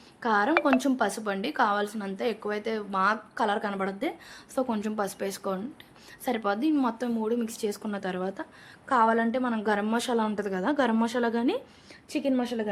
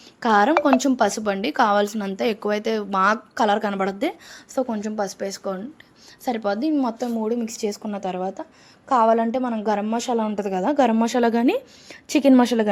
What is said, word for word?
కారం కొంచెం పసుపు అండి, కావాల్సినంత, ఎక్కువైతే బాగా కలర్ కనబడుద్ది. సో కొంచెం పసుపు వేసుకోండి సరిపోద్ది. మొత్తం మూడు మిక్స్ చేసుకున్న తర్వాత కావాలంటే మనం గరం మసాలా ఉంటుంది కదా, గరం మసాలా కానీ చికెన్ మసాలా